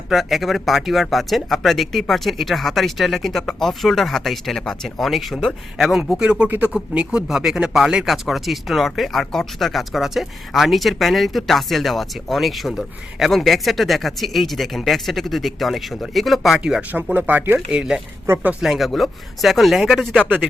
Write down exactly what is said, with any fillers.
আপনারা একেবারে party wear পাচ্ছেন। আপনারা দেখতেই পাচ্ছেন এটার হাতার স্টাইলটা কিন্তু আপনারা অফ শোল্ডার হাতা স্টাইলে পাচ্ছেন, অনেক সুন্দর। এবং বুকের উপর কিন্তু খুব নিখুঁতভাবে এখানে পার্লের কাজ করা আছে, স্টোন ওয়ার্কের আর কট সুতার কাজ করা আছে। আর নিচের প্যানেল কিন্তু টাসেল দেওয়া আছে, অনেক সুন্দর। এবং ব্যাক সাইডটা দেখাচ্ছি, এই যে দেখেন ব্যাক সাইডটা কিন্তু দেখতে অনেক সুন্দর। এগুলো পার্টি ওয়্যার, সম্পূর্ণ পার্টি ওয়্যার এই ক্রপ টপস লেহেঙ্গাগুলো। সো এখন লেহেঙ্গাটা যদি আপনাদের